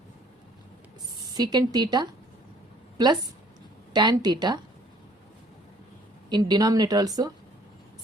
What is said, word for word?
secant theta plus tan theta, in denominator also